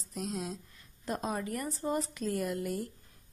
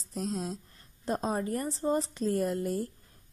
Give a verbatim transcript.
हैं। The audience was clearly